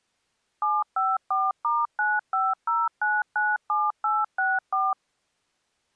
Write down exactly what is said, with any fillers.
(no speech)